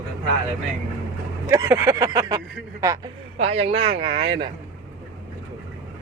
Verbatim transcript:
พระเลยแม่งพระยังหน้าหงายน่ะ